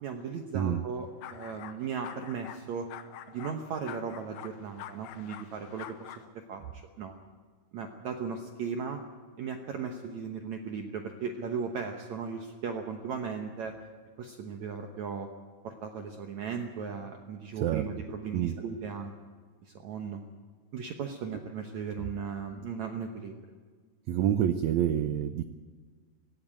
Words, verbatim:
Mi ha Mh. utilizzato ehm, mi ha permesso di non fare la roba alla giornata, no, quindi di fare quello che posso fare faccio, no. M'ha dato uno schema e mi ha permesso di tenere un equilibrio, perché l'avevo perso, no, io studiavo continuamente e questo mi aveva proprio portato all'esaurimento e a come dicevo prima, dei Certo, problemi di mh. salute anche, di sonno. Invece questo mi ha permesso di avere un una un equilibrio. Che comunque richiede di